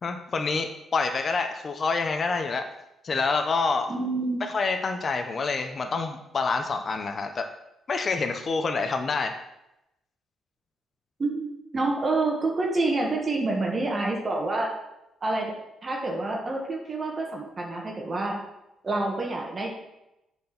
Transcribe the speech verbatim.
ฮะคนนี้ปล่อยไปก็ได้ครูเขายังไงก็ได้อยู่แล้วเสร็จแล้วเราก็อืไม่ค่อยมได้ตั้งใจผมก็เลยมันต้องบาลานซ์สองอันนะฮะแต่ไม่เคยเห็นครูคนไหนทำได้อืมเนาะเออก็ก็จริงอ่ะก็จริงเหมือนเหมือนที่ไอซ์บอกว่าอะไรถ้าเกิดว่าเออพี่พี่ว่าก็สำคัญนะถ้าเกิดว่าเราก็อยากได้